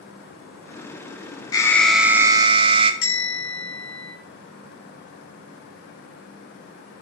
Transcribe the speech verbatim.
(no speech)